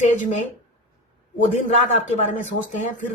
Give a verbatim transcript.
stage में वो दिन रात आपके बारे में सोचते हैं, फिर